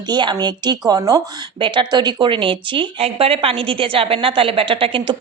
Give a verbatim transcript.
দিয়ে আমি একটি ঘন ব্যাটার তৈরি করে নিয়েছি। একবারে পানি দিতে যাবেন না, তাহলে ব্যাটারটা কিন্তু